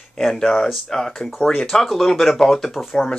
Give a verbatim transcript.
and uh, uh, Concordia. Talk a little bit about the performance